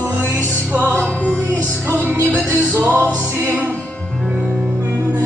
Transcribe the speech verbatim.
Близько, близько, ніби ти зовсім